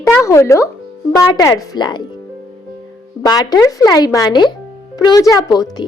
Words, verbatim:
এটা হলো butterfly. Butterfly মানে প্রজাপতি।